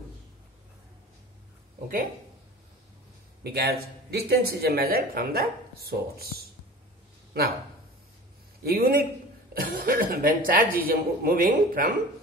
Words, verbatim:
Okay? Because distance is a measure from the source. Now, a unit when charge is moving from